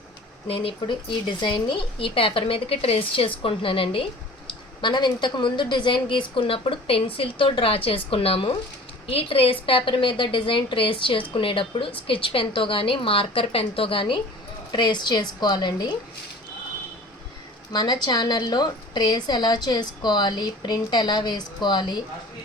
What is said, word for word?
నేను ఇప్పుడు ఈ డిజైన్ని ఈ పేపర్ మీదకి ట్రేస్ చేసుకుంటున్నానండి. మనం ఇంతకు ముందు డిజైన్ గీసుకున్నప్పుడు పెన్సిల్తో డ్రా చేసుకున్నాము. ఈ ట్రేస్ పేపర్ మీద డిజైన్ ట్రేస్ చేసుకునేటప్పుడు స్కెచ్ పెన్తో కానీ మార్కర్ పెన్తో కానీ ట్రేస్ చేసుకోవాలండి. మన ఛానల్లో ట్రేస్ ఎలా చేసుకోవాలి, ప్రింట్ ఎలా వేసుకోవాలి,